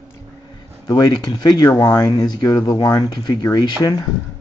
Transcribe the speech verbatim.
The way to configure wine is you go to the wine configuration,